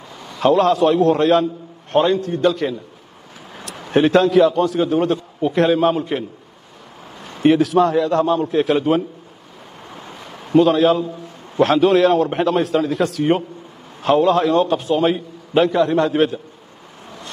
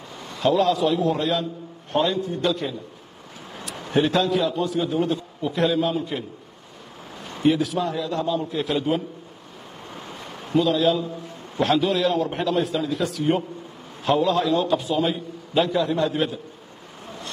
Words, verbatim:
hawlahaas oo ay ugu horeeyaan xoreyntii dalkeena helitaankii aqoonsiga dawladda uu ka helay maamulkeena iyo dhismaha hay'adaha maamulka ee kala duwan mudanayaal waxaan doonayaa inaan warbixin dhammaystiran idinka siiyo hawlaha inoo qabsoomay dhanka arrimaha dibadda